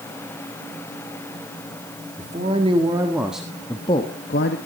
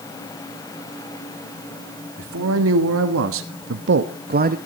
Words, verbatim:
Before I knew where I was, the boat glided